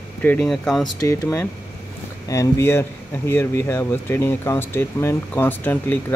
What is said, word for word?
trading account statement, and we are here we have a trading account statement constantly